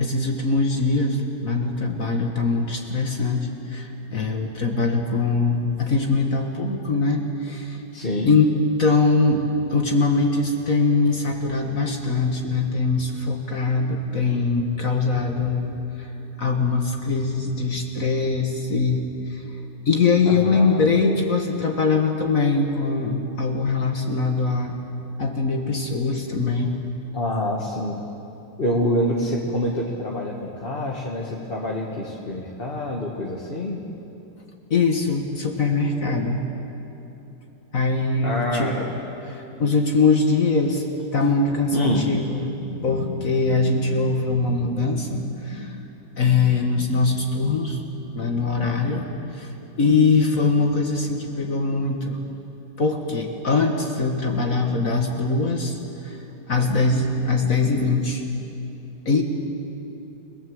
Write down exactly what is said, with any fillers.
Esses últimos dias, lá no trabalho, está muito estressante. É, eu trabalho com atendimento ao público, né? Sim. Então, ultimamente isso tem me saturado bastante, né? Tem me sufocado, tem causado algumas crises de estresse. E aí eu lembrei que você trabalhava também com algo relacionado a atender pessoas também. Ah, sim. Eu lembro que você comentou que trabalha com caixa, né? Você trabalha em que? Supermercado, coisa assim? Isso, supermercado. Aí, Ah, tipo, os últimos dias tá muito hum, cansativo, porque a gente houve uma mudança é, nos nossos turnos, né, no horário, e foi uma coisa assim que pegou muito, porque antes eu trabalhava das duas às dez às dez e vinte. E